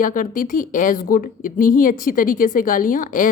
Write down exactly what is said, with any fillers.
करती थी as good, इतनी ही अच्छी तरीके से गालियाँ एज